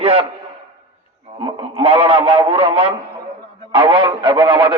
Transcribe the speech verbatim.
মাওলানা মাহবুবুর রহমান আওয়াল এবং আমাদের